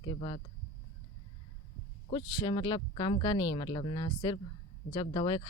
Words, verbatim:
के बाद कुछ मतलब काम का नहीं है, मतलब ना सिर्फ जब दवाई